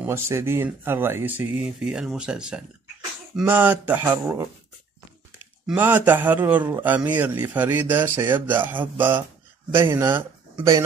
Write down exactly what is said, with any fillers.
الممثلين الرئيسيين في المسلسل. مع تحرر مع تحرر أمير لفريدة سيبدأ حب بين بين